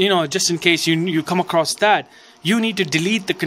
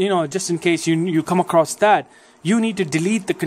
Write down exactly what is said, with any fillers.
you know, just in case you you come across that, you need to delete the